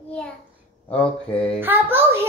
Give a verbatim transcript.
Yeah. Okay. How about here?